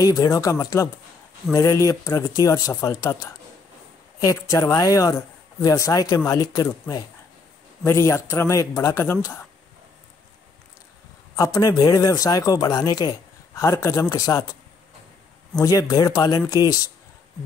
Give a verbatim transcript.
ये भेड़ों का मतलब मेरे लिए प्रगति और सफलता था। एक चरवाहे और व्यवसाय के मालिक के रूप में मेरी यात्रा में एक बड़ा कदम था। अपने भेड़ व्यवसाय को बढ़ाने के हर कदम के साथ मुझे भेड़ पालन की इस